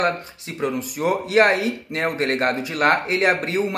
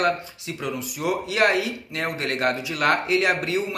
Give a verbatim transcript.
ela se pronunciou e aí, né, o delegado de lá, ele abriu uma